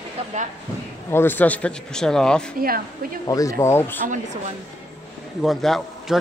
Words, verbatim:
Got that. All this stuff's fifty percent off. Yeah. Would you all these bulbs. I want this one. You want that?